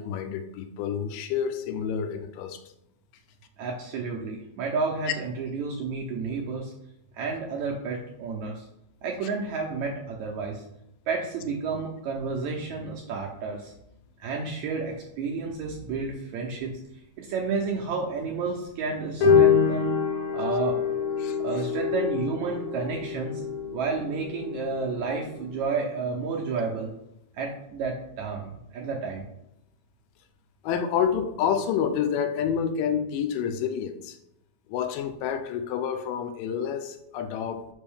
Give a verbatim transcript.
Minded people who share similar interests. Absolutely. My dog has introduced me to neighbors and other pet owners I couldn't have met otherwise. Pets become conversation starters, and shared experiences build friendships. It's amazing how animals can strengthen uh, uh, strengthen human connections while making uh, life joy uh, more enjoyable at that time. At the time. I've also also noticed that animal can teach resilience. Watching pet recover from illness, a dog